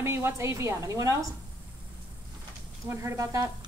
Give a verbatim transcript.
me, what's A V M? Anyone else? Anyone heard about that?